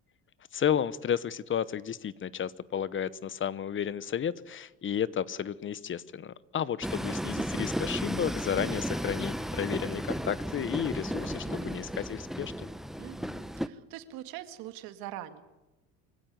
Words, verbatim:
В целом, в стрессовых ситуациях действительно часто полагается на самый уверенный совет, и это абсолютно естественно. А вот чтобы снизить риск ошибок, заранее сохрани проверенные контакты и ресурсы, чтобы не искать их в спешке. То есть получается лучше заранее.